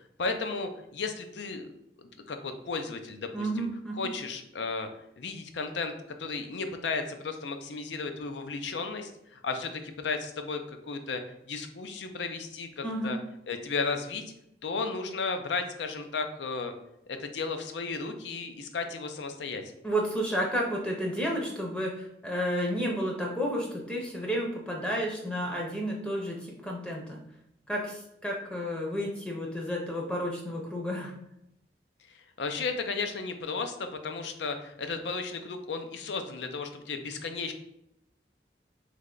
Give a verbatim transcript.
Поэтому, если ты, т как вот пользователь, Мгм, допустим, мгм. хочешь, э, видеть контент, который не пытается просто максимизировать твою вовлеченность, а всё-таки пытается с тобой какую-то дискуссию провести, как-то, Мгм. э, тебя развить, то нужно брать, скажем так, э, это дело в свои руки и искать его самостоятельно. Вот слушай, а как вот это делать, чтобы, э, не было такого, что ты всё время попадаешь на один и тот же тип контента? Как с как, э, выйти вот из этого порочного круга? Вообще, это, конечно, непросто, потому что этот порочный круг, он и создан для того, чтоб те бесконеч